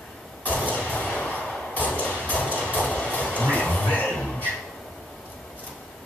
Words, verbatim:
Revenge.